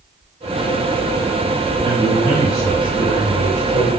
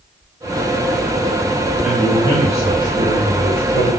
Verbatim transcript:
And will any such journey is